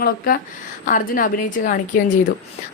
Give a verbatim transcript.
ങ്ങളൊക്കെ അർജുൻ അഭിനയിച്ച് കാണിക്കുകയും ചെയ്തു.